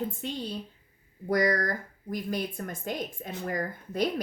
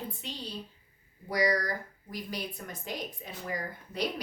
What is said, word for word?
can see where we've made some mistakes and where they've made